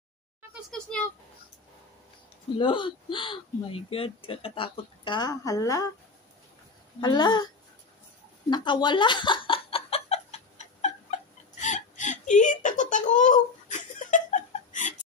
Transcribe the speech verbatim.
Kaskas niya. Hello? Oh my God, kakatakot ka. Hala? Hala? Nakawala. Eh, takot ako.